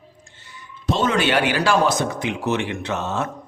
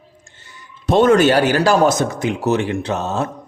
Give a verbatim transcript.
பவுலடியார் இரண்டாம் வாசகத்தில் கூறுகின்றார்,